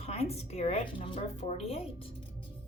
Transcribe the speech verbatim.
Kind Spirit, number forty-eight.